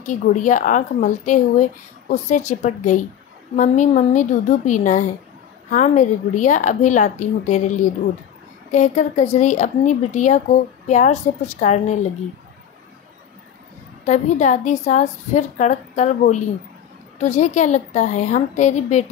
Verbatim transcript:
कि गुड़िया आँख मलते हुए उससे चिपट गई। मम्मी मम्मी दूध पीना है। हाँ मेरी गुड़िया, अभी लाती हूँ तेरे लिए दूध, कहकर कजरी अपनी बिटिया को प्यार से पुचकारने लगी। तभी दादी सास फिर कड़क कर बोली, तुझे क्या लगता है हम तेरी बेटी